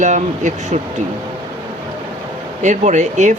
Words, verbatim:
একষট্টি। এরপরে এফ